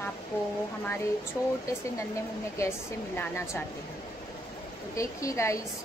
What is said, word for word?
आपको हमारे छोटे से नन्हे मुन्ने गैस से मिलाना चाहते हैं। तो देखिए गाइस,